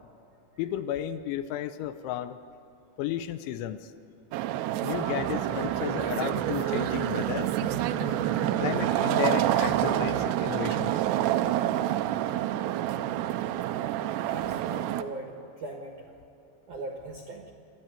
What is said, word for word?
People buying purifiers for pollution seasons. New gadgets helps us adapt to changing weather. Climate engineering accelerates innovations. provide climate alert instant.